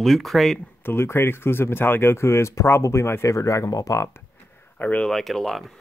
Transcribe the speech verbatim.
Loot Crate, the Loot Crate exclusive Metallic Goku is probably my favorite Dragon Ball Pop. I really like it a lot.